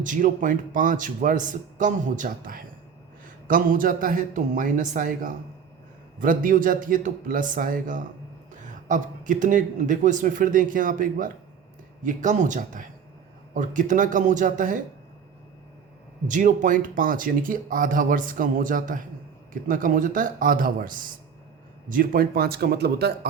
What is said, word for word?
Zero point पाँच वर्ष कम हो जाता है, कम हो जाता है तो माइनस आएगा, वृद्धि हो जाती है तो प्लस आएगा। अब कितने, देखो इसमें फिर देखिए आप एक बार, ये कम हो जाता है और कितना कम हो जाता है, जीरो पॉइंट पाँच यानी कि आधा वर्ष कम हो जाता है। कितना कम हो जाता है, आधा वर्ष। जीरो पॉइंट पाँच का मतलब होता है